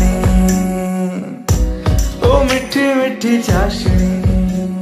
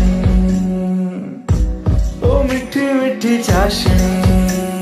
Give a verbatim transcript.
ओ मीठी मीठी चाशनी।